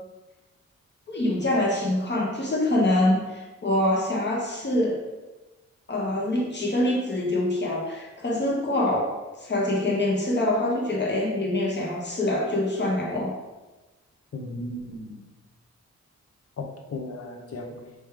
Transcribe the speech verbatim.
会有这样的情况，就是可能我想要吃，呃，例举个例子，油条，可是过好好几天没有吃到的话，就觉得哎，诶也没有想要吃了，就算了哦。嗯，OK 啦，这样